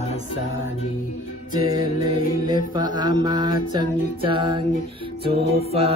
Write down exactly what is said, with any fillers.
Asani, Tele, Lefa, Ama, Tangi, Tangi, Tofa.